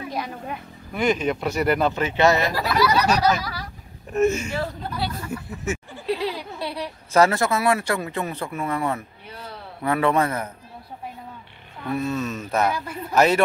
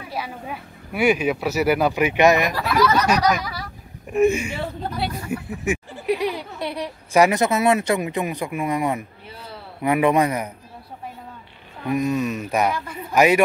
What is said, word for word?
anugerah. Ih, ya Presiden Afrika ya. Sana sok ngangon, cung, cung sok nu ngangon. Yo. Ngandoman ya. Sok ayo nama. Hmm, ta. Ai